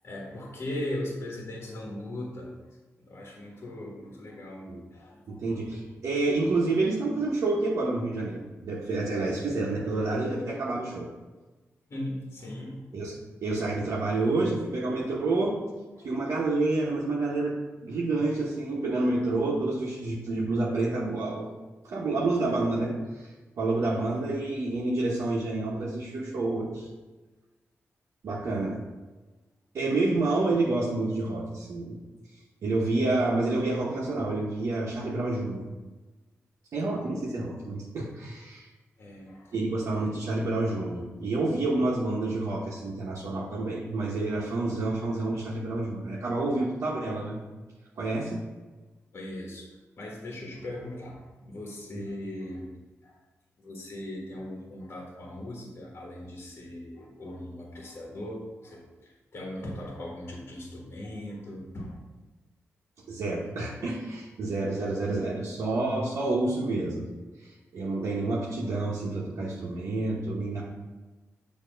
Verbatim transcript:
É, por que os presidentes não lutam? Eu acho muito, muito legal. Entendi. Eh, inclusive eles estão fazendo show aqui agora no Rio de Janeiro. Deve fe assim, aliás, fizeram, né, pelo horário deve ter acabado o show. Eu s eu saí do trabalho hoje, fui pegar o metrô, tinha uma galera, mas uma galera gigante, assim, pegando o metrô, todas vestidas de blusa preta, a a blusa da banda, né, com a logo da banda e indo em direção ao Engenhão pra assistir o show hoje. Bacana. É, meu irmão, ele gosta muito de rock, assim. Ele ouvia mas ele ouvia rock nacional, ele ouvia Charlie Brown júnior. É rock, nem sei se é rock, mas ele gostava muito de Charlie Brown júnior. E eu ouvia algumas bandas de rock, assim, internacional também, mas ele era fãzão, fãzão de Charlie Brown júnior. Ele acabava ouvindo por tabela, né. Conhece? Conheço. Mas deixa eu te perguntar, você você tem algum contato com a música, além de ser um apreciador? Você tem algum contato com algum tipo de instrumento? Zero. Zero, zero, zero, zero. Só só ouço mesmo. Eu não tenho nenhuma aptidão, assim, pra tocar instrumento, nem na